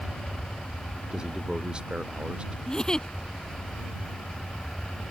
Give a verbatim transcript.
Does he devote his spare hours to